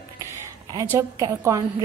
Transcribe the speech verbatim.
जब